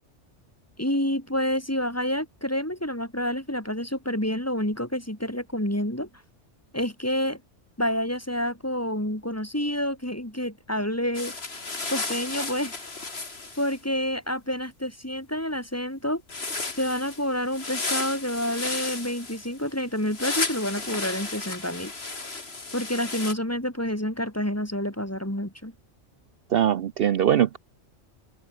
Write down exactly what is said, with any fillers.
Y pues si vas allá, créeme que lo más probable es que la pases súper bien. Lo único que sí te recomiendo es que vaya ya sea con un conocido, que, que hable costeño, pues, porque apenas te sientan el acento, te van a cobrar un pescado que vale veinticinco o treinta mil pesos, te lo van a cobrar en sesenta mil. Porque lastimosamente, pues eso en Cartagena suele pasar mucho. Ah, entiendo. Bueno,